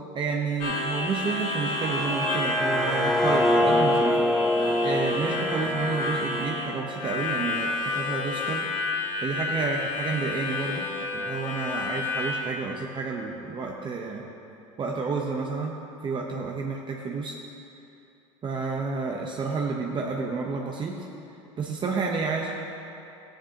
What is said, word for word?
يعني هو مش فكرة المشكلة زي ما قُلت لك، هو الquality ده نظيفة، آآ مش بquality إن هو جزء كبير، حاجة بسيطة أوي يعني تاخدها digital، فدي حاجة حاجة مضايقاني برضه، اللي هو أنا عايز أحوّش حاجة أو أسيب حاجة ل لوقت وقت عوزة مثلًا، في وقت هابقى أكيد محتاج فلوس، فالصراحة اللي بيتبقى بيبقى مبلغ بسيط، بس الصراحة يعني عادي.